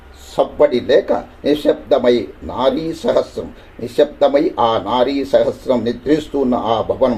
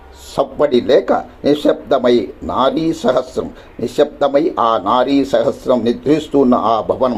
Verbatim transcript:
సవ్వడి లేక నిశ్శబ్దమై నారీ సహస్రం నిశ్శబ్దమై ఆ నారీ సహస్రం నిద్రిస్తున్న ఆ భవనం